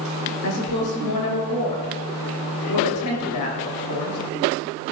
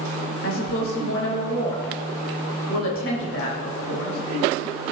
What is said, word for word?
as opposed to one oh four. We'll attend to that, of course.